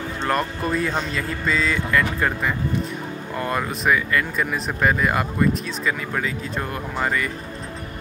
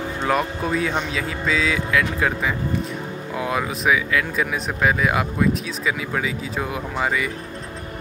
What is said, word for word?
vlog को भी हम यहीं पे एंड करते हैं और उसे एंड करने से पहले आपको एक चीज़ करनी पड़ेगी जो हमारे